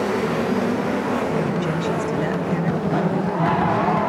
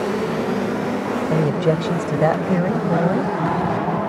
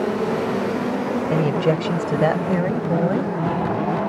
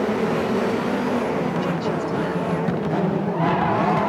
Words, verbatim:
Any objections to that, Karen?